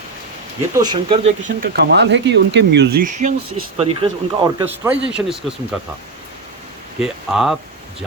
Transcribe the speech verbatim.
ये तो शंकर जयकिशन का कमाल है कि उनके म्यूजिशियंस इस तरीके से, उनका ऑर्केस्ट्राइजेशन इस किस्म का था कि आप